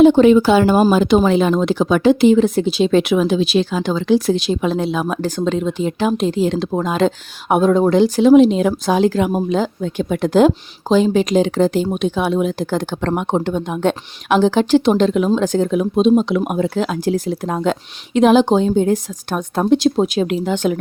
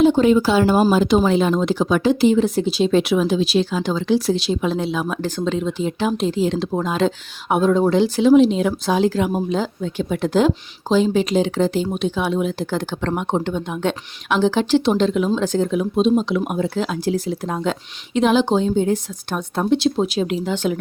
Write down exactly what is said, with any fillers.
குறைவு காரணமாக மருத்துவமனையில் அனுமதிக்கப்பட்டு தீவிர சிகிச்சை பெற்று வந்த விஜயகாந்த் அவர்கள் சிகிச்சை பலன் இல்லாமல் டிசம்பர் இருபத்தி எட்டாம் தேதி இறந்து போனார். அவரோட உடல் சில மணி நேரம் சாலிகிராமம்ல வைக்கப்பட்டது. கோயம்பேட்டில் இருக்கிற தேமுதிக அலுவலகத்துக்கு அதுக்கப்புறமா கொண்டு வந்தாங்க. அங்கே கட்சி தொண்டர்களும் ரசிகர்களும் பொதுமக்களும் அவருக்கு அஞ்சலி செலுத்தினாங்க. இதனால கோயம்பேடு ஸ்தம்பிச்சு போச்சு அப்படின்னு தான் சொல்லணும்.